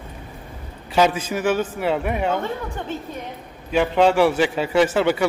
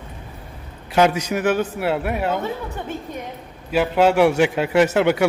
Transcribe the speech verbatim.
Kardeşini de alırsın herhalde ya. Alırım tabii ki. Yaprağı da alacak arkadaşlar, bakalım.